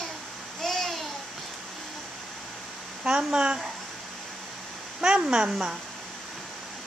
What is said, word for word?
Mamma, mamma, mamma.